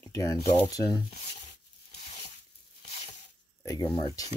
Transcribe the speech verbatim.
Darren Daulton, Edgar Martinez.